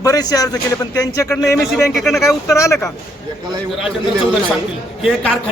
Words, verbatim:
बरेचसे अर्ज केले पण त्यांच्याकडनं एमएससी बँकेकडनं काय उत्तर आलं का?